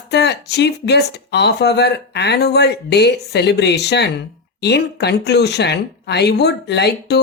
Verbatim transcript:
the chief guest of our annual day celebration, in conclusion, I would like to